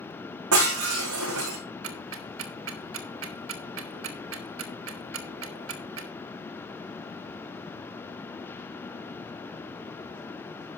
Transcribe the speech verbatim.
(no speech)